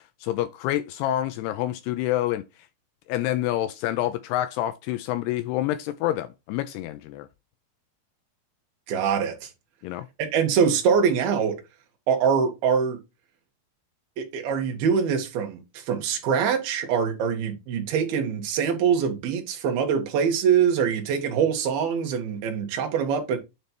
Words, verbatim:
So they'll create songs in their home studio, and and then they'll send all the tracks off to somebody who will mix it for them, a mixing engineer. Got it. You know, and, and so starting out, are are are you doing this from from scratch? Are are you you taking samples of beats from other places? Are you taking whole songs and and chopping them up at